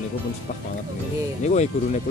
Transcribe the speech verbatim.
Niku pun sepah banget nih. Niku gurune